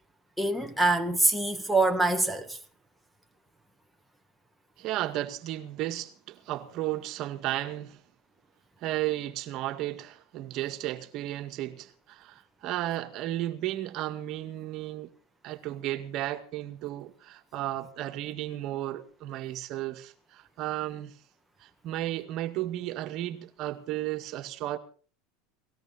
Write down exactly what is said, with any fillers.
in and see for myself. Yeah, that's the best approach. Sometime uh, it's not it, just experience it. Uh, you've been a meaning uh, to get back into uh, uh, reading more myself. Um, my my to be a read a place a start